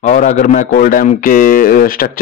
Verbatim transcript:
और अगर मैं कोल्ड डैम के स्ट्रक्चर